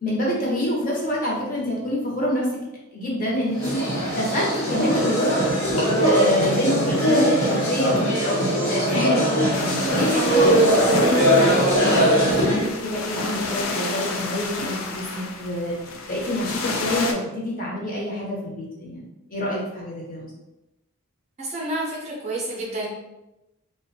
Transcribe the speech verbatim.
من باب التغيير وفي نفس الوقت على فكرة أنتِ هتكوني فخورة بنفسِك جدًا إن أنتِ دخلتِ كمان الرياضة آآ زي ما قُلتِ كده بقيتِ نشيطة شوية وتبتدي تعملي أي حاجة في البيت يعني، إيه رأيِك في حاجة زي كده مثلًا؟ حاسة إنها فكرة كويسة جدًا،